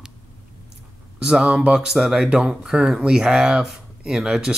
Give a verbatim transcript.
Zombucks that I don't currently have, and I just